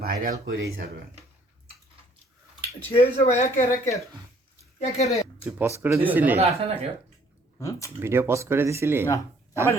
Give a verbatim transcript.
Viral করেই ছাড়বেন। ঠিক আছে ভাই, একের একের একের তুই পজ করে দিছিলি? ভিডিও পজ করে দিছিলি? না।